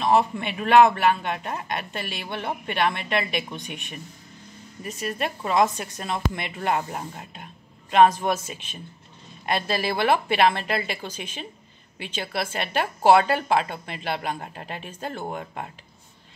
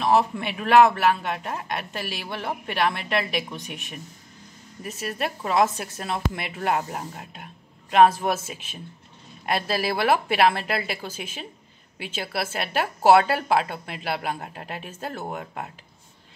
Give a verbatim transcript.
of medulla oblongata at the level of pyramidal decussation. This is the cross section of medulla oblongata, transverse section, at the level of pyramidal decussation, which occurs at the caudal part of medulla oblongata, that is the lower part.